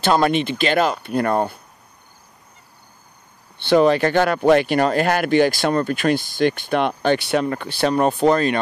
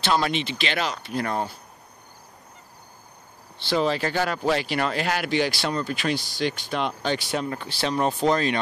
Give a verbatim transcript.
tell him I need to get up, you know. So like I got up like, you know, it had to be like somewhere between six, like seven, seven oh four, you know.